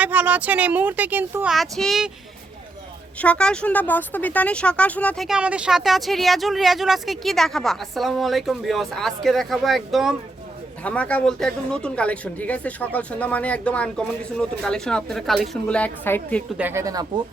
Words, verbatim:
ভালো আছেন। এই মুহূর্তে কিন্তু আছি সকাল সন্ধ্যা বস্ত্র বিতানে। সকাল সন্ধ্যা থেকে আমাদের সাথে আছে রিয়াজুল। রিয়াজুল, আজকে কি দেখাবা? আসসালামু আলাইকুম ভিউয়ার্স, আজকে দেখাবো একদম ধামাকা বলতে একদম নতুন কালেকশন। ঠিক আছে, সকাল সন্ধ্যা মানে একদম আনকমন কিছু নতুন কালেকশন। আপনারা কালেকশনগুলো এক সাইড থেকে একটু দেখাই দেন আপু।